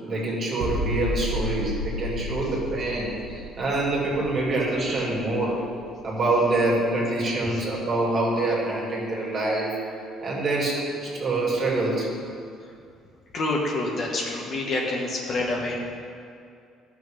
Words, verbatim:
They can show real stories, they can show the pain, and the people maybe understand more about their conditions, about how they are handling their life and their st- uh, struggles. True, true, that's true. Media can spread away